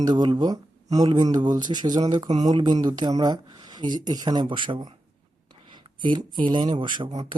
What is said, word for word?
বিন্দু বলবো, মূল বিন্দু বলছি, সেজন্য দেখো মূল বিন্দুতে আমরা এখানে বসাবো, এই এই লাইনে বসাবো।